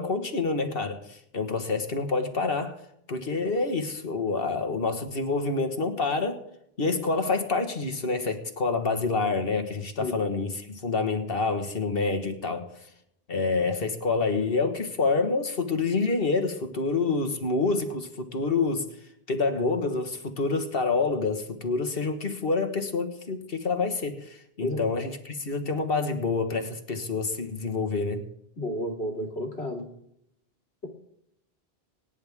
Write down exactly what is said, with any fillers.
contínuo, né, cara? É um processo que não pode parar, porque é isso, o, a- o nosso desenvolvimento não para e a escola faz parte disso, né? Essa escola basilar, né, que a gente está falando, ensino fundamental, ensino médio e tal. É, essa escola aí é o que forma os futuros engenheiros, futuros músicos, futuros pedagogas, os futuros tarólogas, futuros, seja o que for a pessoa que, que, que ela vai ser. Então a gente precisa ter uma base boa para essas pessoas se desenvolverem, né? Boa, boa, bem colocado.